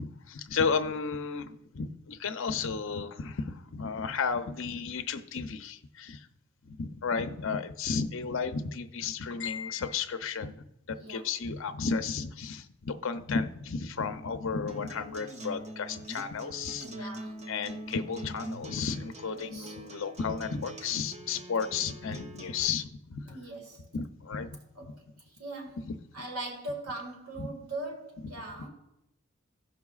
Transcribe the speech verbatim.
So um, you can also uh, have the YouTube T V, right? Uh, it's a live T V streaming subscription that Yeah. gives you access to content from over one hundred broadcast channels Yeah. and cable channels, Yes. including local networks, sports, and news. Yes. Right? Okay. Yeah. I like to conclude that. Yeah.